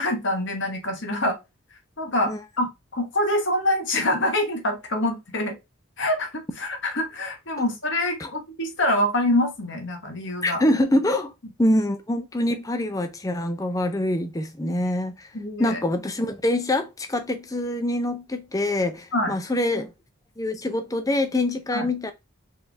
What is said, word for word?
かったんで、何かしら。なんか、うん。あ、ここでそんなに知らないんだって思って。でも、それお聞きしたらわかりますね。なんか理由が。うん、本当にパリは治安が悪いですね。なんかで、私も電車、地下鉄に乗ってて、はい、まあそれいう仕事で展示はい、会みたい